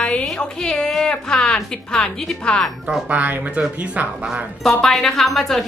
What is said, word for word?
โอเคผ่านสิบผ่านยี่สิบผ่านต่อไปมาเจอพี่สาวบ้างต่อไปนะคะมาเจอ